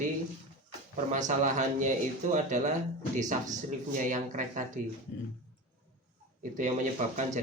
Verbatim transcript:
Jadi permasalahannya itu adalah di subscribe-nya yang crack tadi. Hmm. Itu yang menyebabkan jadi